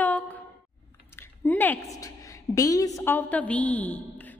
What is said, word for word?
clock. Next, days of the week.